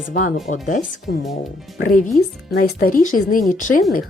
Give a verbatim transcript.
звану одеську мову привіз найстаріший з нині чинних